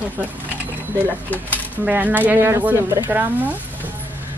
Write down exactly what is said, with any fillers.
de las que vean, ahí hay algo siempre. De un tramo